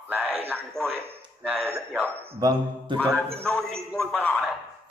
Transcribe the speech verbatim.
Đấy, làng tôi ấy, rất nhiều. Vâng, tôi mà có... cái nôi, nôi quan họ này